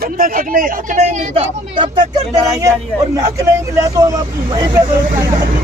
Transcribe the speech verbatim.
जब तक हक नहीं हक नहीं मिलता तब तक करते रहेंगे और हक नहीं मिला तो हम अपनी वहीं पे